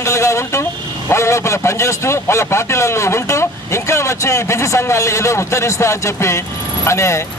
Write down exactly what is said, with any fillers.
ఉంటూ వాళ్ళ లోపల పనిచేస్తూ వాళ్ళ పార్టీలలో ఉంటూ ఇంకా వచ్చి బిజీ సంఘాలను ఏదో ఉద్ధరిస్తా అని చెప్పి అనే